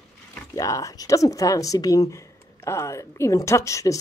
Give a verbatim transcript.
Yeah, she doesn't fancy being uh, even touched as